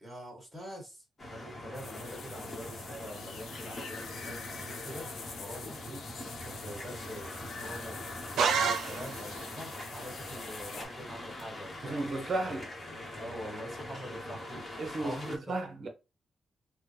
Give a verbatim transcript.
يا استاذ الكلام اللي هي كده عمال حاجه ولا كده كده مواقف دي بس الكلام على فكره عامل حاجه اسمه محمد الفهمي. اه والله اسمه محمد الفهمي. اسمه محمد الفهمي. لا